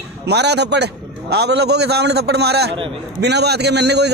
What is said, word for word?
मारा थप्पड़, आप लोगों के सामने थप्पड़ मारा बिना बात के। मैंने कोई